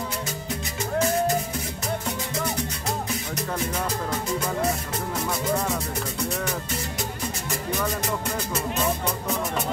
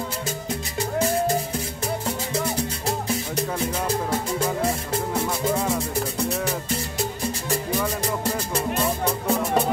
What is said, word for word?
Hay calidad, pero aquí valen las canciones más caras de diez. Aquí valen dos pesos, dos, dos dólares.